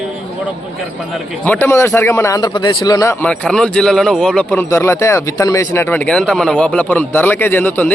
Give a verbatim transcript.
మొట్టమొదటిసారిగా మన ఆంధ్రప్రదేశ్లోన మన కర్నూలు జిల్లాలోన ఓబుళాపురం దొరలైతే విత్తనం వేసినటువంటి ఘనత మన ఓబుళాపురం దొరలకే చెందుతుంది.